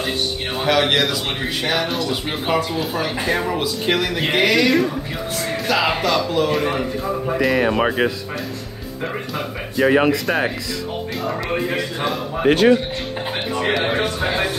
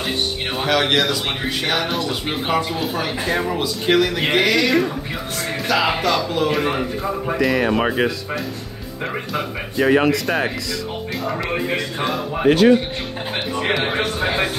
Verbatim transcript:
Hell yeah, this my new channel. Was real comfortable in front of the camera. Was killing the game. Stopped uploading. Damn, Marcus. Yo, Young Stacks. Did you?